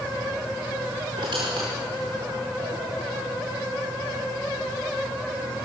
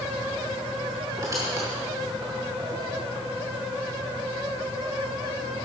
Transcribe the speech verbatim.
(no speech)